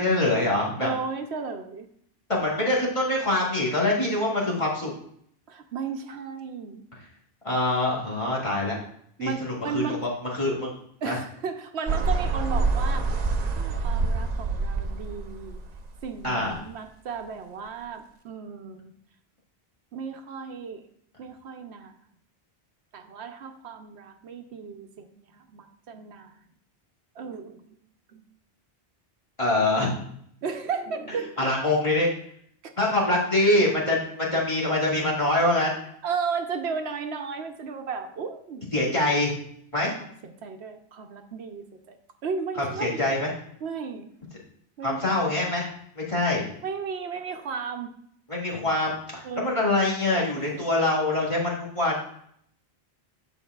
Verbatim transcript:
ไม่เฉลยเหรอแบบเราไม่เฉลยแต่มันไม่ได้ขึ้นต้นด้วยความอีกตอนแรกพี่นึกว่ามันคือความสุขไม่ใช่เออเออตายแล้วดีมันสรุปมันคือมันมันมันคือมันอ่ะมันมักจะมีคนบอกว่าความรักของเราดีสิ่งอ่านั้นมักจะแบบว่าอืมไม่ค่อยไม่ค่อยนานแต่ว่าถ้าความรักไม่ดีสิ่งเนี้ยมักจะนานเออเอออะไรงงดิถ้าความรักดีมันจะมันจะมีมันจะมีมันน้อยว่างั้นเออมันจะดูน้อยๆมันจะดูแบบอู้เสียใจไหมเสียใจด้วยความรักดีเสียใจเอ้ยไม่ความใช่เสียใจไหมไม่คไม่วามเศร้าเงี้ยไหมไม่ใช่ไม่มีไม่มีความไม่มีความเอแล้วมันออะไรเนี่ยอยู่ในตัวเราเราใช้มันทุกวัน